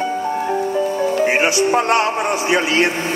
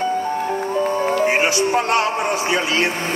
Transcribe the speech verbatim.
Y las palabras de aliento